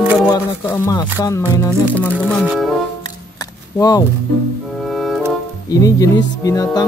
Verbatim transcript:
berwarna keemasan mainannya teman-teman. Wow, ini jenis binatang